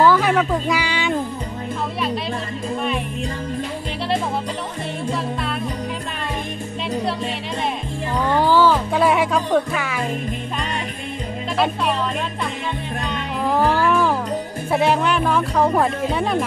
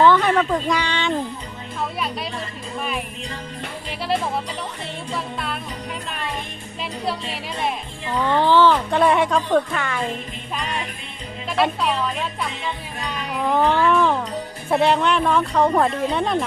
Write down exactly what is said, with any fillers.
อ๋อให้มาฝึกงานเขาอยากได้มือถือใหม่เมย์ก็เลยบอกว่าไม่ต้องซื้อเปลืองตังค์ให้มาเล่นเครื่องเมย์นี่แหละอ๋อก็เลยให้เขาฝึกถ่ายใช่ก็ได้สอนว่าจับกล้องยังไงอ๋อแสดงว่าน้องเขาหัวดีนั่นน่ะ